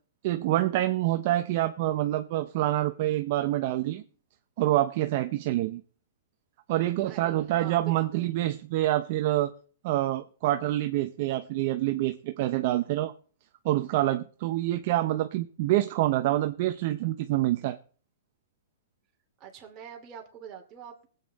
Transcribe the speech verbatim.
एक one time होता है कि आप अ, मतलब फलाना रुपए एक बार में डाल दिए और वो आपकी एस आई पी चलेगी। और एक शायद राइट, होता है जो हाँ, आप बिल्कुल। मंथली बेस्ड पे या फिर क्वार्टरली बेस पे या फिर ईयरली बेस पे पैसे डालते रहो और उसका अलग। तो ये क्या मतलब कि बेस्ट कौन रहता है, मतलब बेस्ट रिटर्न किस में मिलता है? अच्छा, मैं अभी आपको बताती हूँ। आप